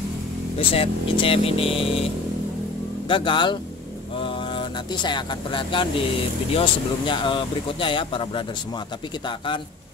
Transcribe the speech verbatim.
preset I C M ini gagal, uh, nanti saya akan perlihatkan di video sebelumnya uh, berikutnya ya para brother semua. Tapi kita akan